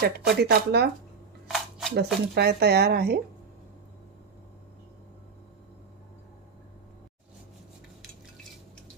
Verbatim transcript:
चटपटीत आपला लसूण फ्राय तयार आहे।